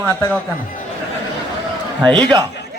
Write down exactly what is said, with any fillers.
ಮಾತಾಗೋಕನ ಈಗ